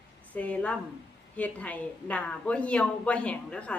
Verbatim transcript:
เซรั่มเฮ็ดให้หน้าบ่เหี่ยวบ่แห้งเด้อค่ะ